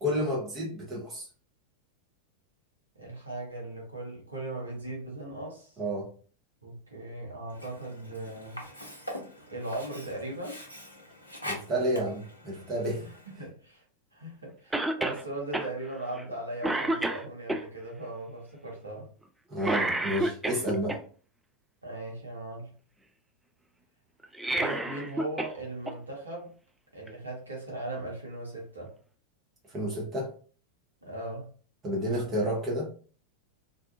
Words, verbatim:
كل ما بتزيد بتنقص. الحاجة اللي كل كل ما بتزيد بتنقص. اه اوكي، اعتقد العمر تقريبا. عرفتها ليه يا عم؟ عرفتها ليه؟ السؤال ده تقريبا عدى عليا قبل كده فافتكرتها. اه ماشي، اسأل بقى. ماشي يا معلم. مين هو المنتخب اللي خد كأس العالم ألفين وستة؟ ألفين وستة؟ اه طب اديني اختيارات كده.